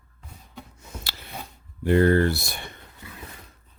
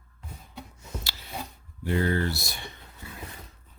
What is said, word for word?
There's